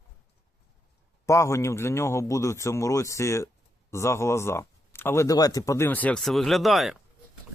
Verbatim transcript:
пагонів для нього буде в цьому році за глаза. Але давайте подивимося, як це виглядає.